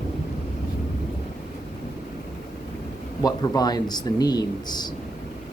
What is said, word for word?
what provides the needs